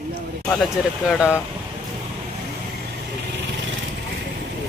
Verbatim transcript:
പലചരക്ക് കട,